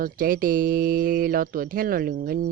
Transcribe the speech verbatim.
chạy thì lo tuổi thiên là lượng